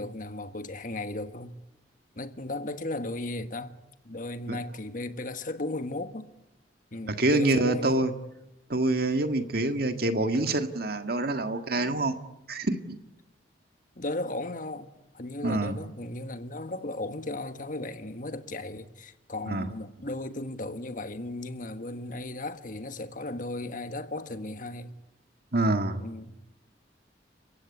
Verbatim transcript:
được nào mà vừa chạy hàng ngày được không? Nó đó, đó chính là đôi gì vậy ta? Đôi Nike Pe- Pegasus bốn mươi mốt á. Ừ, Là kiểu như Pegasus bốn mươi mốt. tôi tôi giống như kiểu như chạy bộ dưỡng sinh là đôi đó là ok đúng không? Đôi đó ổn đâu, hình như là đôi đó À, hình như là nó rất là ổn cho cho mấy bạn mới tập chạy. Còn à, một đôi tương tự như vậy nhưng mà bên Adidas thì nó sẽ có là đôi Adidas Boston mười hai. à. Ừ.